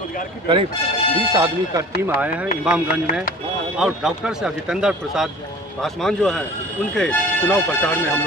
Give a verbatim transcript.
करीब बीस आदमी का टीम आए हैं इमामगंज में, और डॉक्टर साहब जितेंद्र प्रसाद पासवान जो हैं उनके चुनाव प्रचार में हम